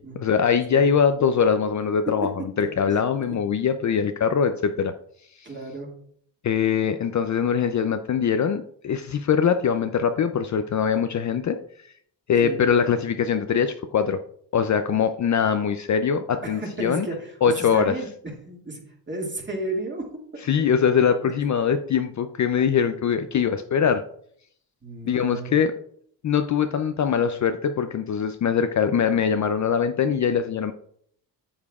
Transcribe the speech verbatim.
O sea, ahí ya iba dos horas más o menos de trabajo, entre que hablaba, me movía, pedía el carro, etcétera. Claro. Eh, entonces en urgencias me atendieron. Ese sí fue relativamente rápido, por suerte no había mucha gente, eh, Sí. pero la clasificación de triage fue cuatro. O sea, como nada muy serio, Es atención, que, ¿usted ocho está horas. bien? ¿Es- ¿En serio? Sí, o sea, es el aproximado de tiempo que me dijeron que, que iba a esperar. Digamos No. que no tuve tanta mala suerte porque entonces me acercaron, me, me llamaron a la ventanilla y la señora